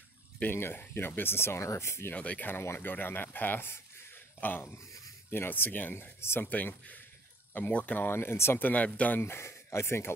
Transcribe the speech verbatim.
being a, you know, business owner, if, you know, they kind of want to go down that path. Um, you know, it's, again, something I'm working on, and something I've done, I think,